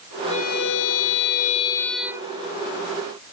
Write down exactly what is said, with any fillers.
(no speech)